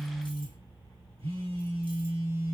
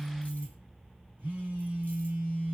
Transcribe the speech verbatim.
(no speech)